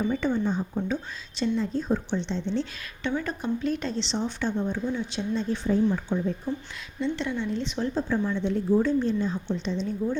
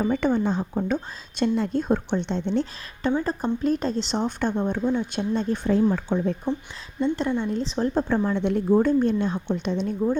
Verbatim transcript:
ಟೊಮೆಟೊವನ್ನು ಹಾಕ್ಕೊಂಡು ಚೆನ್ನಾಗಿ ಹುರ್ಕೊಳ್ತಾ ಇದ್ದೀನಿ. ಟೊಮೆಟೊ ಕಂಪ್ಲೀಟಾಗಿ ಸಾಫ್ಟ್ ಆಗೋವರೆಗೂ ನಾವು ಚೆನ್ನಾಗಿ ಫ್ರೈ ಮಾಡ್ಕೊಳ್ಬೇಕು. ನಂತರ ನಾನಿಲ್ಲಿ ಸ್ವಲ್ಪ ಪ್ರಮಾಣದಲ್ಲಿ ಗೋಡಂಬಿಯನ್ನು ಹಾಕ್ಕೊಳ್ತಾ ಇದ್ದೀನಿ. ಗೋಡ